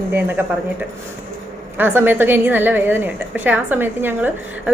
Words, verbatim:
എന്നൊക്കെ പറഞ്ഞിട്ട് ആ സമയത്തൊക്കെ എനിക്ക് നല്ല വേദനയുണ്ട്. പക്ഷേ ആ സമയത്ത് ഞങ്ങൾ